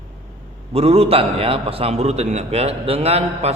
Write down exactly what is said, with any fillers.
berurutan ya, pasangan berurutan ya dengan pasangan